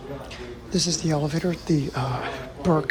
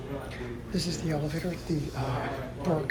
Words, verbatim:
This is the elevator at the uh, Burke